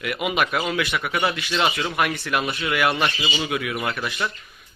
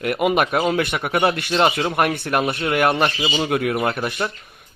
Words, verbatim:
on dakika on beş dakika kadar dişleri atıyorum. Hangisiyle anlaşıyor veya anlaşmıyor bunu görüyorum arkadaşlar.